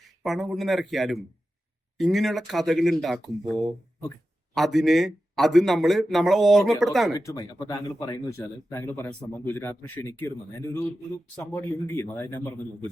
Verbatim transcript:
പണം കൊണ്ട് നിറയ്ക്കാലും ഇങ്ങനെയുള്ള കഥകൾ ഉണ്ടാക്കുമ്പോ അതിന് അത് നമ്മള് നമ്മളെ ഓർമ്മപ്പെടുത്താണ്. അപ്പൊ താങ്കൾ പറയുന്ന വെച്ചാൽ താങ്കൾ പറയാൻ സംഭവം ഗുജറാത്തിനെ ക്ഷണിക്കരുന്നത് അതിനൊരു ഒരു സംഭവം ലിങ്ക് ചെയ്യുന്നു. അതായത് ഞാൻ പറഞ്ഞല്ലോ